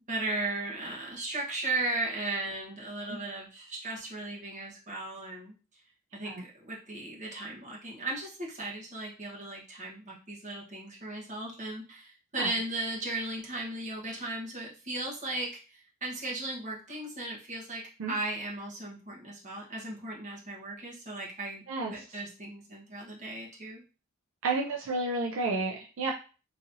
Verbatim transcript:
better uh, structure and a little bit of stress relieving as well. And I think with the the time blocking, I'm just excited to like be able to like time block these little things for myself and put Yeah. in the journaling time, the yoga time, so it feels like I'm scheduling work things and it feels like Mhm. I am also important as well, as important as my work is. So like I put Yes. those things in throughout the day too. I think that's really, really great. Yeah.